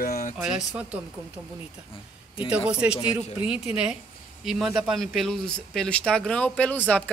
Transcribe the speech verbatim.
Olha as fantômicas como tão bonitas. Ah, então vocês tiram o print, né? E manda para mim pelo, pelo Instagram ou pelo Zap.